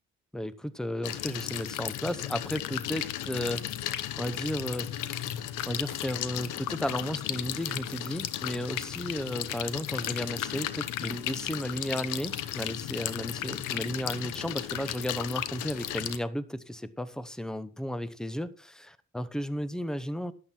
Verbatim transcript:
Bah, écoute, heu, en tout cas, je vais essayer de mettre ça en place. Après peut-être, heu, on va dire, heu, on va dire faire, heu, peut-être alors moi c'était une idée que je m'étais dit, mais aussi, heu, par exemple quand je regarde ma série, peut-être me laisser ma lumière allumée, ma laisser, heu, ma laisser ma lumière allumée de chambre parce que là je regarde dans le noir complet avec la lumière bleue, peut-être que c'est pas forcément bon avec les yeux. Alors que je me dis, imaginons